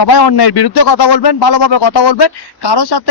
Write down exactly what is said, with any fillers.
সবাই অন্যায়ের বিরুদ্ধে কথা বলবেন, ভালোভাবে কথা বলবেন, কারোর সাথে